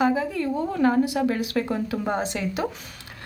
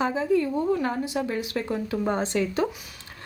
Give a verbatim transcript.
ಹಾಗಾಗಿ ಈ ಹೂವು ನಾನು ಸಹ ಬೆಳೆಸಬೇಕು ಅಂತ ತುಂಬ ಆಸೆ ಇತ್ತು.